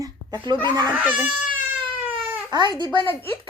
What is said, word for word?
Taklobi na lang to, be. Ay, di ba nag-eat ka?